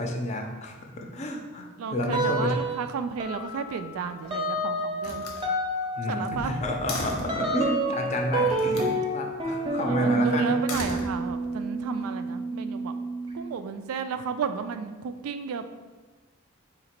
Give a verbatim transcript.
สัญญาลองเคยแต่ว่าลูกค้าคอมเพลนเราก็แค่เปลี่ยนจานเฉยๆแต่ของของเดิมสารพัดอาจารย์ใหม่ของใหม่มาแล้วเริ่มไปหน่อยค่ะฉันทำอะไรนะเมนูบอกกุ้งหมูวุ้นเส้นแล้วเขาบ่นว่ามันคุกกิ้งเยอะ